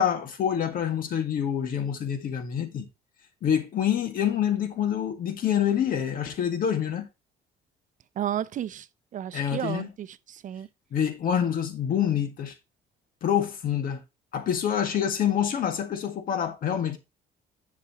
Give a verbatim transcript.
for olhar para as músicas de hoje e a música de antigamente, ver Queen, eu não lembro de quando, de que ano ele é. Acho que ele é de dois mil, né? Antes, eu acho É que antes, né? antes, sim. Ver umas músicas bonitas, profundas. A pessoa chega a se emocionar. Se a pessoa for parar realmente